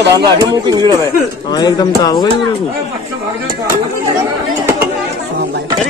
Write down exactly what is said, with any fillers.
बांध रखे मुंह की नीड़ है। हाँ एकदम ताव गई मेरे को।